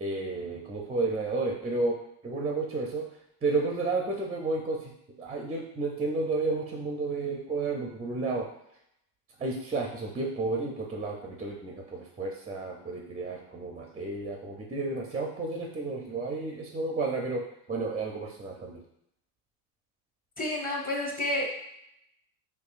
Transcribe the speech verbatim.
eh, como juego de gladiadores, pero recuerda mucho eso. Pero por otro lado encuentro que muy consistente. Yo no entiendo todavía mucho el mundo de juego de armas. Por un lado, hay ciudades que son bien pobres, y por otro lado, el Capitolio tiene campo de fuerza, puede crear como materia, como que tiene demasiados poderes tecnológicos. Ahí eso no me cuadra, pero bueno, es algo personal también. Sí, no, pues es que